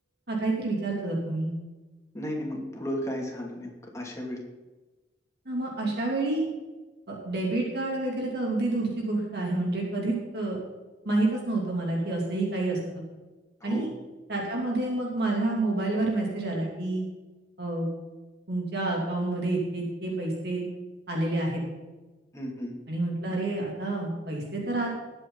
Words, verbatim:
हां, काहीतरी विचारत होतात तुम्ही? नाही, नाही. मग पुढं काय झालं नेमकं अशा वेळी? हां, मग अशा वेळी अ, डेबिट कार्ड वगैरे तर अगदी दूरची गोष्ट आहे. म्हणजे कधीच अ, माहीतच नव्हतं मला, की असंही काही असतं. आणि हो. त्याच्यामध्ये मग माझ्या मोबाईलवर मेसेज आला, की अ, तुमच्या अकाउंटमध्ये इतके-इतके पैसे आलेले आहेत. हं, हं. आणि म्हटलं, "अरे, आता पैसे तर आले."